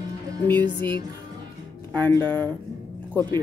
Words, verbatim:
music and uh, copyright.